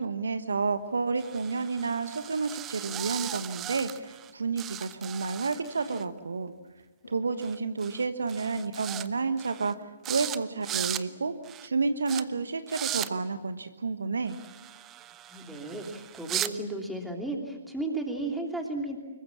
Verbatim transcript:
동네에서 거리 공연이나 소규모 축제를 이어가는데 분위기가 정말 활기차더라고. 도보 중심 도시에서는 이런 문화 행사가 왜 더 잘 열리고 주민 참여도 실제로 더 많은 건지 궁금해. 네, 도보 중심 도시에서는 주민들이 행사 준비